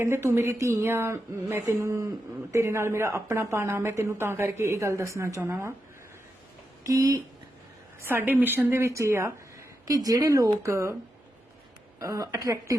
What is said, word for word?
ਕਹਿੰਦੇ ਤੂੰ ਮੇਰੀ ਧੀ ਆ, ਮੈਂ ਤੈਨੂੰ ਤੇਰੇ ਨਾਲ ਮੇਰਾ ਆਪਣਾ ਪਾਣਾ, ਮੈਂ ਤੈਨੂੰ ਤਾਂ ਕਰਕੇ ਇਹ ਗੱਲ ਦੱਸਣਾ ਚਾਹੁੰਦਾ ਵਾਂ ਕਿ ਸਾਡੇ ਮਿਸ਼ਨ ਦੇ ਵਿੱਚ ਇਹ ਆ ਕਿ ਜਿਹੜੇ ਲੋਕ ਅਟਰੈਕਟਿਵ